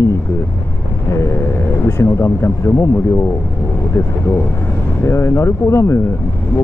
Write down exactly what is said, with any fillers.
に行く、えー、牛のダムキャンプ場も無料ですけど、で鳴子ダム